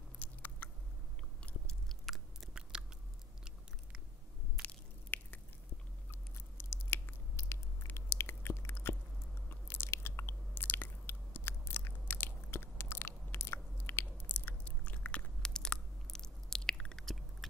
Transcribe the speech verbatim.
(no speech)